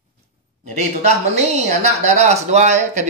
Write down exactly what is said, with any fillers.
Jadi itu dah meni anak darah seduai ke